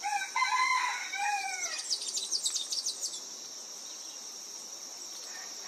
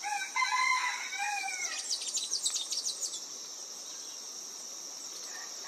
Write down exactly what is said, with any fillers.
(no speech)